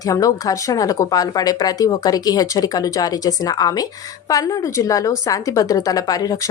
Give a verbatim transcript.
నేపథ్యంలో ఘర్షణలకు పాల్పడే ప్రతి ఒక్కరికి హెచ్చరికలు జారీ చేసిన ఆమె పల్నాడు జిల్లాలో శాంతి భద్రతల పరిరక్షణ